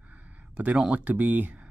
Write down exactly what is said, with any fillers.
but they don't look to be